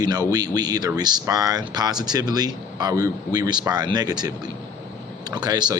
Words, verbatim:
You know, we, we either respond positively or we, we respond negatively. Okay, so